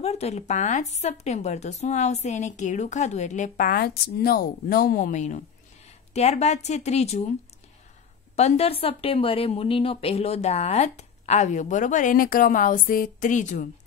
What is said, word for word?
बराबर। तो એટલે પાંચ સપ્ટેમ્બર તો શું આવશે? એને કેળું ખાધું એટલે પાંચ નવ નવમો મહિનો। ત્યારબાદ છે ત્રીજું, પંદર સપ્ટેમ્બરે મુનિનો પહેલો દાંત આવ્યો, બરોબર, એને ક્રમ આવશે ત્રીજું।